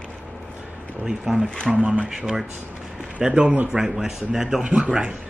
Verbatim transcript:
Oh, he found a crumb on my shorts. That don't look right, Weston. That don't look right.